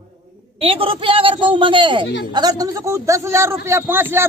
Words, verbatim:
एक रुपया अगर कोई मांगे, अगर तुमसे कोई दस हजार रुपया पाँच हजार